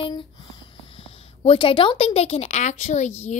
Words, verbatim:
which I don't think they can actually use.